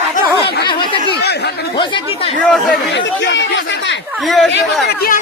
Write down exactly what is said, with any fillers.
কি হয়েছে কি